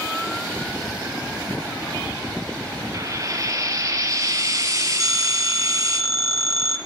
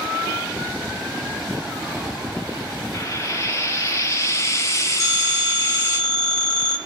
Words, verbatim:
(no speech)